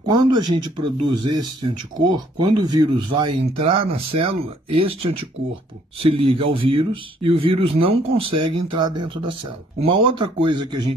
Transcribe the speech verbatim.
Quando a gente produz este anticorpo, quando o vírus vai entrar na célula, este anticorpo se liga ao vírus e o vírus não consegue entrar dentro da célula. Uma outra coisa que a gente